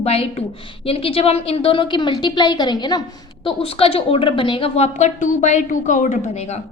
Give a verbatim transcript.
By two, यानी कि जब हम इन दोनों की मल्टीप्लाई करेंगे ना तो उसका जो ऑर्डर बनेगा वो आपका टू बाई टू का ऑर्डर बनेगा।